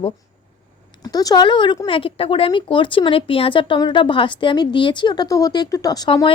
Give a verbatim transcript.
তো চলো ওরকম এক একটা করে আমি করছি, মানে পেঁয়াজ আর টমেটোটা ভাজতে আমি দিয়েছি, ওটা তো হতে একটু সময়